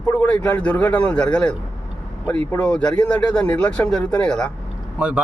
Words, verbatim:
ఇప్పుడు కూడా ఇట్లాంటి దుర్ఘటనలు జరగలేదు. మరి ఇప్పుడు జరిగిందంటే దాని నిర్లక్ష్యం జరుగుతూనే కదా. మరి